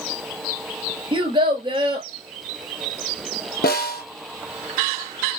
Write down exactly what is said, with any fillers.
You go, girl.